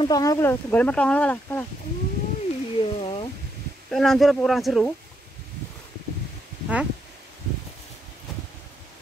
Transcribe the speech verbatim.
Tongol ku lho, golek metongol kalah, kalah. Oh iya. Nek nandur apa kurang seru? Hah?